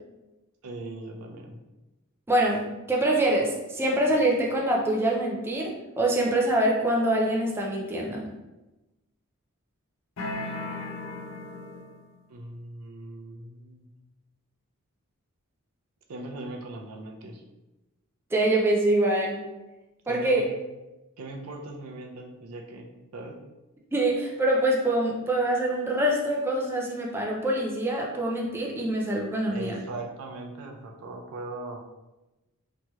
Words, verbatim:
Sí, yo también. Bueno, ¿qué prefieres? ¿Siempre salirte con la tuya al mentir o siempre saber cuándo alguien está mintiendo? Mm, siempre salirme con la mía al mentir. Sí, yo pienso igual. Si no, Porque, ¿qué me importa si me mienten? Pues ya que, ¿sabes? pero pues puedo, puedo hacer un resto de cosas. O sea, si me paro policía, puedo mentir y me salgo con la mía. Exactamente, o sea, todo puedo.